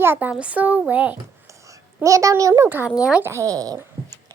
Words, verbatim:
ရတာမစိုးပဲနင်းတောင်နေနှုတ်ထားမြင်လိုက်တာဟဲ့